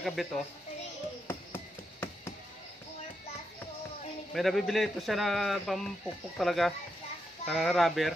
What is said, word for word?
Gabi to. May nabibili ito siya na pampukpok talaga. Parang rubber.